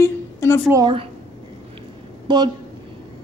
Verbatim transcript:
in the floor, but